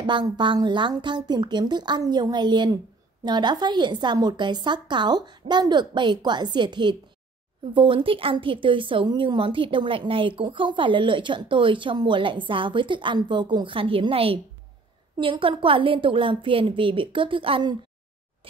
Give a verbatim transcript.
bàng vàng lang thang tìm kiếm thức ăn nhiều ngày liền. Nó đã phát hiện ra một cái xác cáo đang được bày quạ rỉa thịt. Vốn thích ăn thịt tươi sống nhưng món thịt đông lạnh này cũng không phải là lựa chọn tồi trong mùa lạnh giá với thức ăn vô cùng khan hiếm này. Những con quạ liên tục làm phiền vì bị cướp thức ăn.